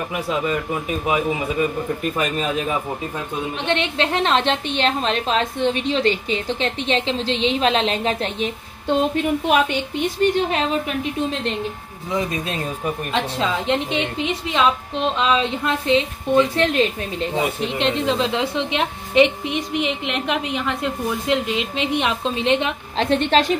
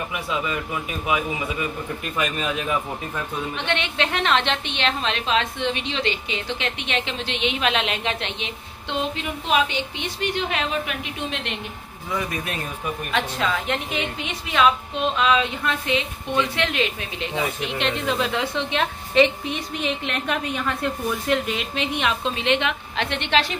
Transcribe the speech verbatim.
अपना हिसाब है ट्वेंटी फाइव वो मतलब फिफ्टी फाइव में आ जाएगा, फोर्टी फाइव थाउजेंड में। अगर एक बहन आ जाती है हमारे पास वीडियो देख के तो कहती है कि मुझे यही वाला लहंगा चाहिए, तो फिर उनको आप एक पीस भी जो है वो ट्वेंटी टू में देंगे? दे देंगे, उसका कोई अच्छा, यानी कि एक पीस भी आपको यहाँ से होलसेल रेट में मिलेगा। ठीक है जी, जबरदस्त हो गया। एक पीस भी, एक लहंगा भी यहाँ से होलसेल रेट में ही आपको मिलेगा। अच्छा जी काशिफ